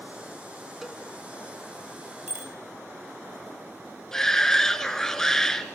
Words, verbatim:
(no speech)